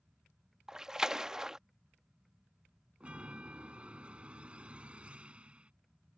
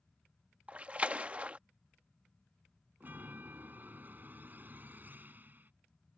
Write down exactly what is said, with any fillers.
(no speech)